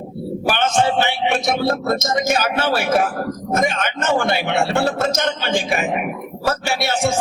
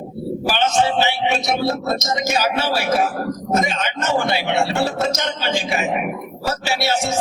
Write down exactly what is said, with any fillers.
बाळासाहेब नाईक प्रचार म्हणलं प्रचारक हे आडनाव आहे का? अरे आडनाव नाही म्हणाले, म्हणलं प्रचारक म्हणजे काय? मग त्यांनी असं